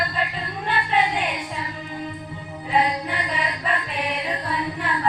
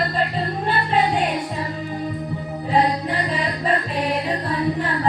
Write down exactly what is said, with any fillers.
ప్రదేశం రత్నగర్భ పేరు కొన్న